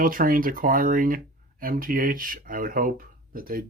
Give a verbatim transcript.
Trains acquiring M T H, I would hope that they